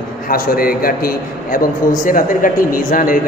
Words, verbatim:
হাসরের গাঠি এবং ফুলসিরাতের গাঠি, মিজানের